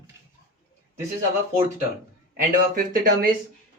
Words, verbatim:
This is our fourth term, and our fifth term is